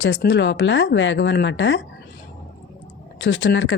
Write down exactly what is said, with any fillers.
చేస్తుంది, లోపల వేగం అనమాట. చూస్తున్నారు కదా.